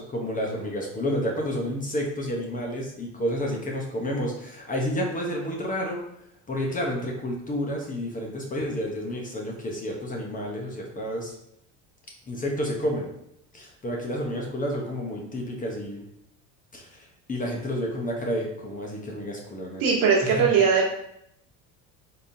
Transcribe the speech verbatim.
como las hormigas culonas, ya cuando son insectos y animales y cosas así que nos comemos, ahí sí ya puede ser muy raro, porque claro, entre culturas y diferentes países ya, ya es muy extraño que ciertos animales o ciertos insectos se comen, pero aquí las hormigas culonas son como muy típicas y, y la gente los ve con una cara de, como así que hormigas culonas? Sí, pero es que en realidad